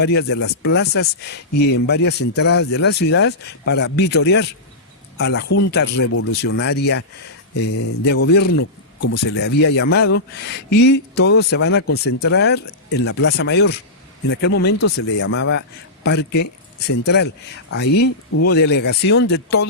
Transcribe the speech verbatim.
varias de las plazas y en varias entradas de la ciudad para vitorear a la Junta Revolucionaria eh, de Gobierno, como se le había llamado, y todos se van a concentrar en la Plaza Mayor. En aquel momento se le llamaba Parque Central. Ahí hubo delegación de todo